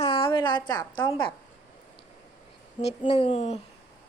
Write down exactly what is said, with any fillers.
เวลาจับต้องแบบนิดนึง